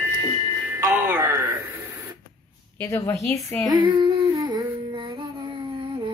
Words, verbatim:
और ये तो वही से